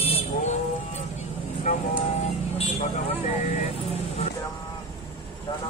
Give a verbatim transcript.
नमो भगवते रुद्रं